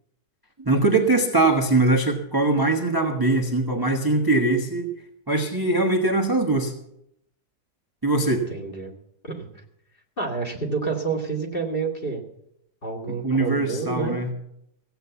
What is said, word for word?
Não que eu detestava, assim, mas acho que qual eu mais me dava bem, assim, qual mais tinha interesse, eu acho que realmente eram essas duas. E você? Entendi. Ah, eu acho que educação física é meio que algo em comum, Universal, né? né?